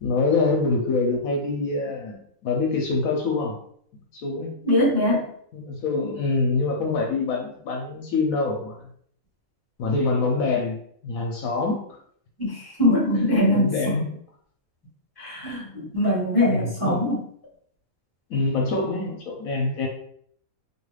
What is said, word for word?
nói ra hơi buồn cười là hay đi à, bà biết cái súng cao su không? Súng ấy, Biết biết. cao su, ừ, nhưng mà không phải đi bắn bắn chim đâu mà mà đi bắn bóng đèn nhà hàng xóm. Bắn đèn hàng Đèn, xóm. Bắn đèn hàng xóm. ừ, bắn trộm ấy, trộm đèn đèn